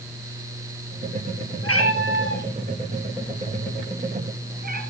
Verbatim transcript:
(no speech)